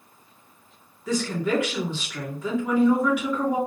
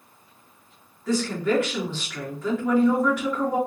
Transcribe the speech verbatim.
This conviction was strengthened when he overtook her while